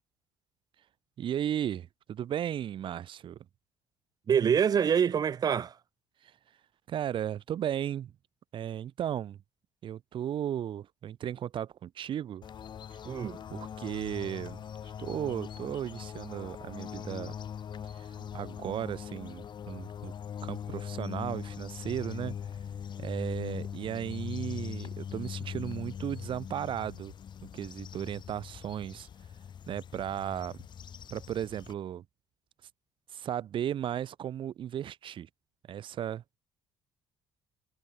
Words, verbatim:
E aí, tudo bem, Márcio? Beleza? E aí, como é que tá? Cara, tô bem. É, então, eu tô, eu entrei em contato contigo Hum, porque estou, tô iniciando a minha vida agora, assim, no, no campo profissional e financeiro, né? É, e aí eu tô me sentindo muito desamparado no quesito orientações, né? Para, para, por exemplo, saber mais como investir. Essa